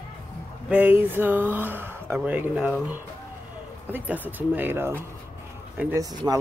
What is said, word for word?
basil, oregano. I think that's a tomato. And this is my